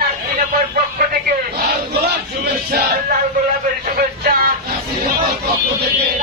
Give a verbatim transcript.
সিনেমার পক্ষ থেকে লাল গোলাপের শুভেচ্ছা।